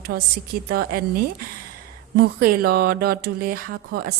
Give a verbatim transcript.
ทอสิกิตอแอนนี้มูเคลอดอตุเลฮาคอ